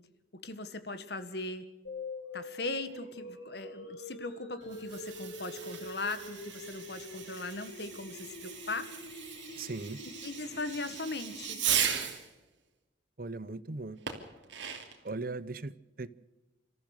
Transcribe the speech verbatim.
o que você pode fazer tá feito, o que, é, se preocupa com o que você pode controlar, com o que você não pode controlar, não tem como você se preocupar. Sim. E desvaziar sua mente. Olha, muito bom. Olha, deixa eu